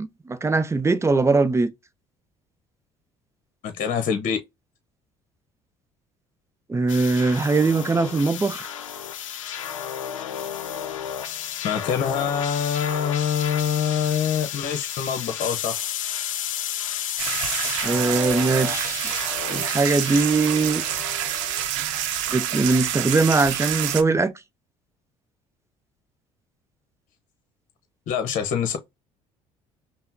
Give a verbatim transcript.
مكانها في البيت ولا بره البيت؟ مكانها في البيت. آه، الحاجة دي مكانها في المطبخ؟ مكانها مش في المطبخ، اه صح. آه، ماشي. الحاجة دي بت- بنستخدمها عشان نسوي الأكل؟ لا مش عشان نس...